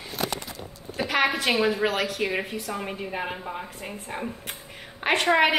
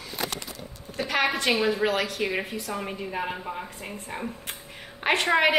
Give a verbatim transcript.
The packaging was really cute if you saw me do that unboxing, so I tried it.